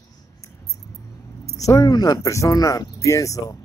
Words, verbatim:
Soy una persona, pienso